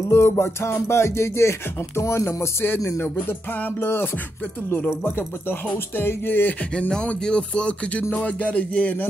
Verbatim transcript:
Little rock time by, yeah, yeah. I'm throwing them a setting in the with the pine bluff. With the little rocket with the whole stay, yeah. And I don't give a fuck, cause you know I got it, yeah.